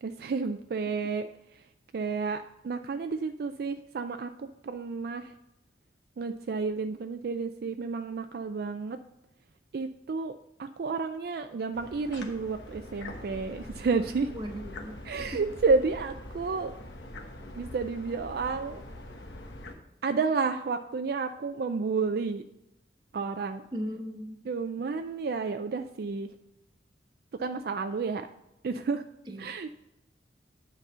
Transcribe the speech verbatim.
S M P kayak nakalnya di situ sih. Sama aku pernah ngejailin, bukan ngejailin sih, memang nakal banget. Itu aku orangnya gampang iri dulu waktu S M P. Jadi jadi aku bisa dibilang adalah waktunya aku membuli orang. Hmm. Cuman ya ya udah sih, itu kan masa lalu ya. Itu iya.